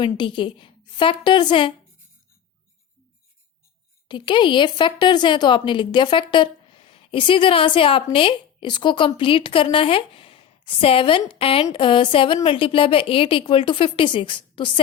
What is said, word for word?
Twenty के factors हैं, ठीक है, ये फैक्टर्स हैं तो आपने लिख दिया फैक्टर। इसी तरह से आपने इसको कंप्लीट करना है, seven and seven multiply by eight equal to fifty six, तो